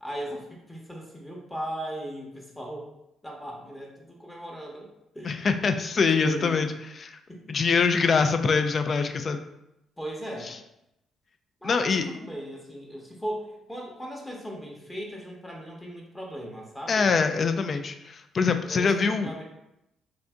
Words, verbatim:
Aí eu só fico pensando assim, meu pai, o pessoal da Barbie, né? Tudo comemorando. Sim, exatamente. Dinheiro de graça pra eles na prática, sabe? Pois é. Não, Mas tudo e. bem, assim, eu- se for. Quando, quando as coisas são bem feitas, não- pra mim não tem muito problema, sabe? É, exatamente. Por exemplo, você já Eu viu. sou.